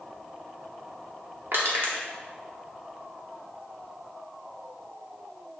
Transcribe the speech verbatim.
(no speech)